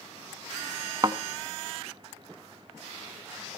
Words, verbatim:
(no speech)